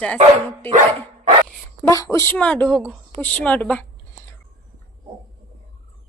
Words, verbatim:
ಜಾಸ್ತಿ ಮುಟ್ಟಿದೆ. ಬಾ ಉಶ್ ಮಾಡು, ಹೋಗು ಉಶ್ ಮಾಡು ಬಾ.